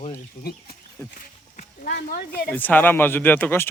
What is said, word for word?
সারা মাস যদি এত কষ্ট